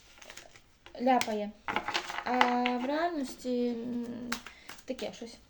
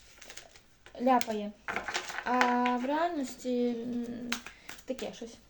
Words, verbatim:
ляпає. А в реальності таке щось.